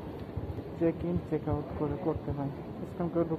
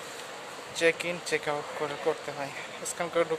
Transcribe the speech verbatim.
Check in check out করে করতে হয়। স্ক্যান করে